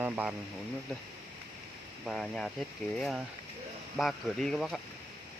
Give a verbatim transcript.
bàn uống nước đây. Và nhà thiết kế ba cửa đi các bác ạ.